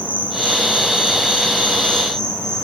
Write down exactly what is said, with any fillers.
(no speech)